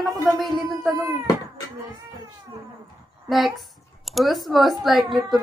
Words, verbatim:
Ako na may ng tanong. Next. Who's most likely to